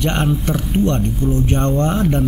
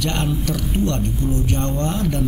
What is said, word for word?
kerajaan tertua di Pulau Jawa dan